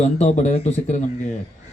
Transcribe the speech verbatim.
ಅಂತ ಒಬ್ಬ ಡೈರೆಕ್ಟರ್ ಸಿಕ್ಕರೆ ನಮಗೆ